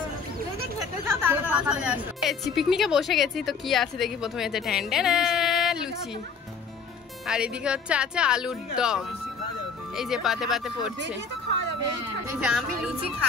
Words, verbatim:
পিকনিকে বসে গেছি তো কি আছে দেখি। প্রথমে আছে ট্যান ট্যান লুচি, আর এদিকে হচ্ছে আছে আলুর দম, এই যে পাতে পাতে পড়ছে। এই যে আমি লুচি